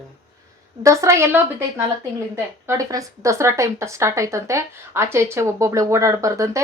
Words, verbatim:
ದಸರಾ ಎಲ್ಲೋ ಬಿದ್ದೈತೆ ನಾಲ್ಕು ತಿಂಗಳಿಂದ ನೋಡಿ ಫ್ರೆಂಡ್ಸ್. ದಸರಾ ಟೈಮ್ ಸ್ಟಾರ್ಟ್ ಆಯ್ತಂತೆ. ಆಚೆ ಈಚೆ ಒಬ್ಬೊಬ್ಳೆ ಓಡಾಡಬಾರ್ದಂತೆ.